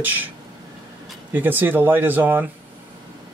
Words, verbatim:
You can see the light is on.